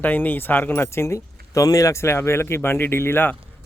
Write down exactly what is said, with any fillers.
అయింది. ఈ సార్కు నచ్చింది. తొమ్మిది లక్షల యాభై వేలకి ఈ బండి ఢిల్లీలో